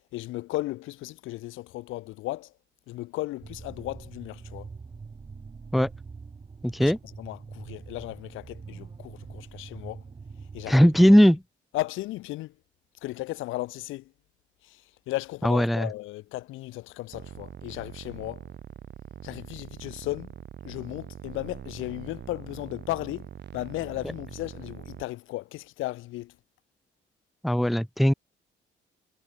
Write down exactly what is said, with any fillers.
et je me colle le plus possible parce que j'étais sur le trottoir de droite. Je me colle le plus à droite du mur, tu vois. Ouais. Ok. Et je commence vraiment à courir. Et là, j'enlève mes claquettes et je cours, je cours jusqu'à chez moi. Et j'arrive. Pieds nus. Ah, pieds nus, pieds nus. Parce que les claquettes, ça me ralentissait. Et là, je cours Ah pendant ouais, là. euh, quatre minutes, un truc comme ça, tu vois. Et j'arrive chez moi. J'arrive vite, j'ai vite, je sonne, je monte. Et ma mère, j'ai eu même pas le besoin de parler. Ma mère, elle a vu mon visage, elle a dit, il t'arrive quoi? Qu'est-ce qui t'est arrivé et tout. Ah ouais, la dingue.